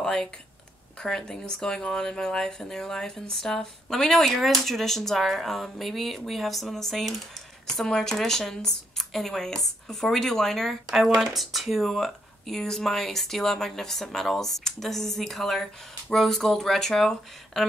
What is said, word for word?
like current things going on in my life and their life and stuff. Let me know what your guys' traditions are. Um, maybe we have some of the same similar traditions. Anyways, before we do liner, I want to use my Stila Magnificent Metals. This is the color Rose Gold Retro, and I'm